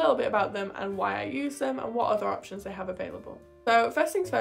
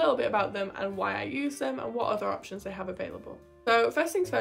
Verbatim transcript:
a little bit about them and why I use them and what other options they have available. So first things first,